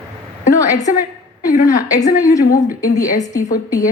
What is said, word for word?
No, X M L you don't have. X M L you removed in the S T for P S.